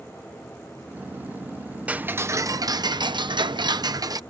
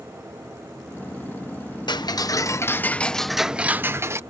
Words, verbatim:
(no speech)